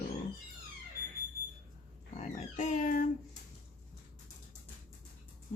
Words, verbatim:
line right there.